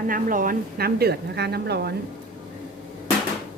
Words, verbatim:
น้ำร้อนน้ำเดือดนะคะน้ำร้อน